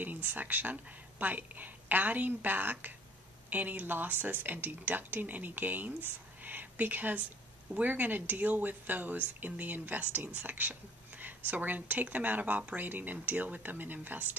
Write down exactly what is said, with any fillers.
section by adding back any losses and deducting any gains, because we're going to deal with those in the investing section. So we're going to take them out of operating and deal with them in investing.